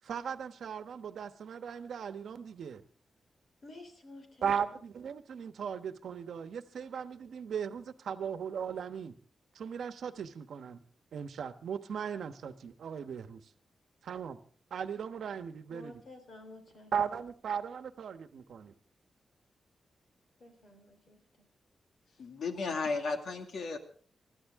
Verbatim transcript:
فقط هم شهروند با دست من رای میده علیرام دیگه. مرسی مرتضی. بعد دیگه نمیتونین تارگت کنید. یه سیو هم میدیدیم بهروز تباه العالمین، چون میرن شاتش میکنن امشب. مطمئنم شاتی آقای بهروز. تمام. علیرامو رای میدید برید. مرتضی متشکرم. بعدا فردا منو تارگت میکنید. بفرمایید. ببین حقیقتا که